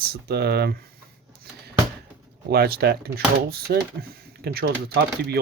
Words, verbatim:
the latch that controls it, controls the top to be